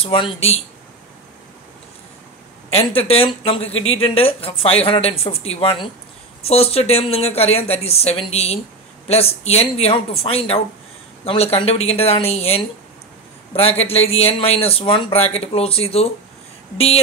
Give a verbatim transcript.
one D. Nth term നമുക്ക് കിട്ടിയിട്ടുണ്ട് five hundred fifty-one. First term നിങ്ങൾക്ക് അറിയാം, that is seventeen plus n we have to find out. നമ്മൾ കണ്ടുപിടിക്കേണ്ടതാണ് n. ബ്രാക്കറ്റിൽ എഴുതി n minus one bracket close ചെയ്തു. D